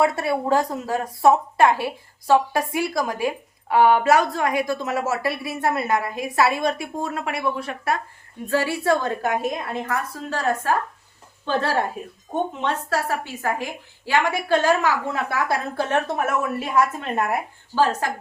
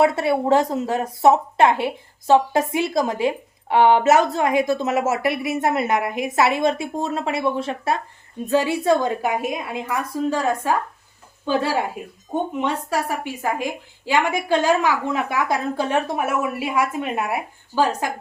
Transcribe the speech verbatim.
तर एवढं सुंदर सॉफ्ट आहे, सॉफ्ट सिल्क मध्ये। ब्लाउज जो आहे तो तुम्हाला बॉटल ग्रीनचा मिळणार आहे। साडीवरती पूर्णपणे बघू शकता जरीचं वर्क आहे आणि हा सुंदर असा पदर आहे। खूप मस्त असा पीस आहे। यामध्ये कलर मागू नका कारण कलर तुम्हाला ओनली हाच मिळणार आहे। बरं,